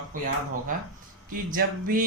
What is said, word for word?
आपको याद होगा कि जब भी